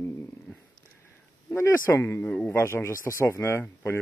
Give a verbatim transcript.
No nie są, uważam, że stosowne, ponieważ